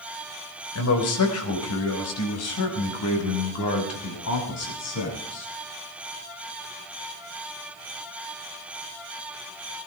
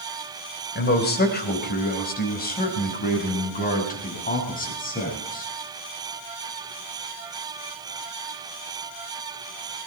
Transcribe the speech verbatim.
And though sexual curiosity was certainly greater in regard to the opposite sex,